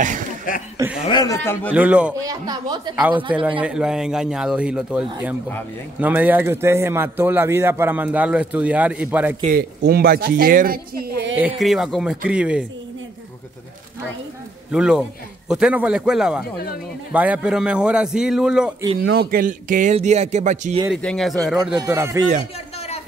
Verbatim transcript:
A ver dónde está el bonito. Lulo, a usted lo han, lo han engañado, Gilo, todo el tiempo. No me diga que usted se mató la vida para mandarlo a estudiar y para que un bachiller, bachiller. escriba como escribe. Sí, neta. Lulo, ¿usted no fue a la escuela, va? No, no, no. Vaya, pero mejor así, Lulo, y no que, que él diga que es bachiller y tenga esos errores de ortografía.